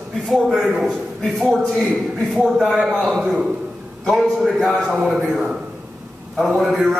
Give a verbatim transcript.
before bagels, before tea, before Diet Mountain Dew. Those are the guys I want to be around. I don't want to be around